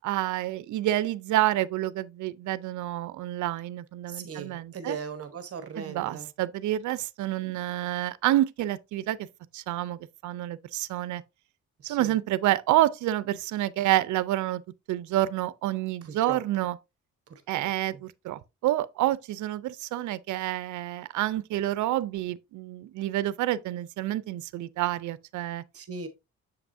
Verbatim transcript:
a idealizzare quello che ve vedono online Sì, ed fondamentalmente è una cosa e orrenda. basta. Per il resto non anche le attività che facciamo, che fanno le persone, sono Sì, sempre que o ci sono persone che lavorano tutto il giorno, ogni purtroppo, giorno, eh, eh, purtroppo. purtroppo, o ci sono persone che anche i loro hobby, mhmm, li vedo fare tendenzialmente in solitaria, cioè Sì,